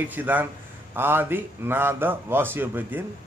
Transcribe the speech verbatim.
பயிற்சி தான் ஆதி நாத வாசியோபதியின்